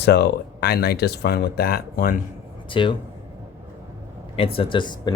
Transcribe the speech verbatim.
So, and I just fun with that one too. It's just been